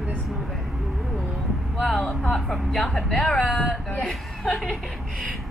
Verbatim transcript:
There's no rule. Well, apart from Yahanera. No. Yeah.